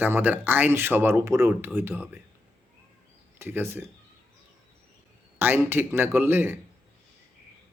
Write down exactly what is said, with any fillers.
তা আমাদের আইন সবার উপরে হইতে হবে, ঠিক আছে? আইন ঠিক না করলে